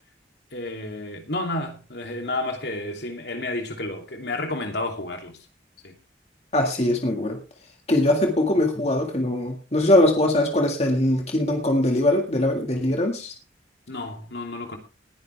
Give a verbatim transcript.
Eh, no, nada. Eh, nada más que sí, él me ha dicho que lo, que me ha recomendado jugarlos. Sí. Ah, sí, es muy bueno. Que yo hace poco me he jugado, que no... No sé si los juegos, ¿sabes cuál es el Kingdom Come Deliver- Deliver- Deliverance? No, no, no lo conozco.